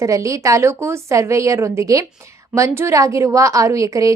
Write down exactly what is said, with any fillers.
ಹತ್ತರಲ್ಲಿ ತಾಲೂಕು ಸರ್ವೇಯರ್ರೊಂದಿಗೆ ಮಂಜೂರಾಗಿರುವ ಆರು ಎಕರೆ